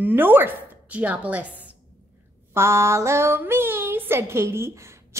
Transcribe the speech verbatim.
North Geopolis. Follow me, said Katie.